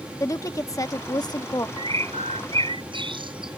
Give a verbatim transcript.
The duplicate set of worsted cork.